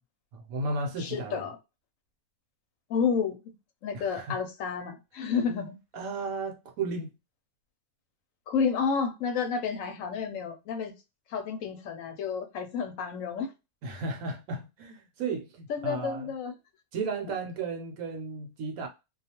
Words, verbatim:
啊，我妈妈是皮是达人。的。哦，那个阿鲁沙嘛，啊，库里。库里哦，那个那边还好，那边没有，那边靠近槟城啊，就还是很繁荣，所以真的真呃，的。吉兰丹跟跟吉打